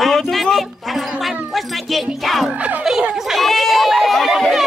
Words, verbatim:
Tunggu, tunggu. Wes makin jauh.